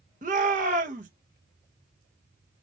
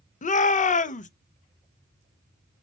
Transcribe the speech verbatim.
Lose!